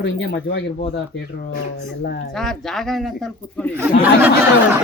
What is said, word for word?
ಹಿಂಗೆ ಮಜವಾಗಿರ್ಬೋದಾ ಥಿಯೇಟರ್ ಎಲ್ಲ ಜಾಗ ಇಲ್ಲ ಅಂತ ಕೂತ್ಕೊಂಡಿದ್ದೀವಿ.